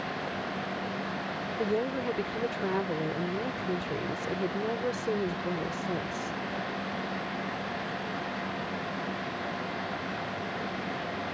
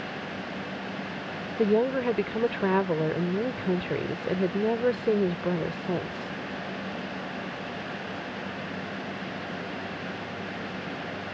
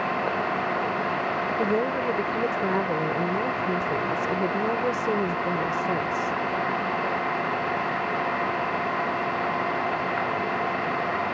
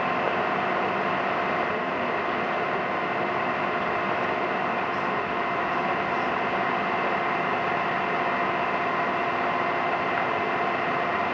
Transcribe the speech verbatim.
The Rover had become a traveler in more countries and had never seen the planet since.